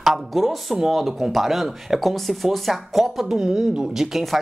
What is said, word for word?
A grosso modo comparando, é como se fosse a Copa do Mundo de quem faz